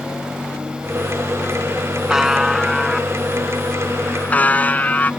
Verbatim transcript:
(no speech)